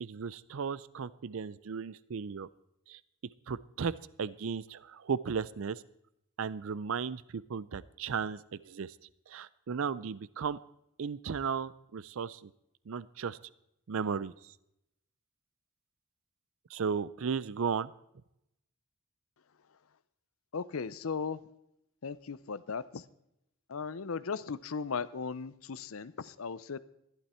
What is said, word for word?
It restores confidence during failure. It protects against hopelessness and reminds people that chance exists. So now they become internal resources, not just memories. So please go on. Okay, so thank you for that. And you know, just to throw my own two cents, I would say